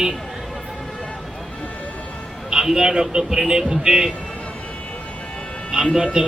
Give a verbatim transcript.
आमदार डॉक्टर परिणय फुके, आमदार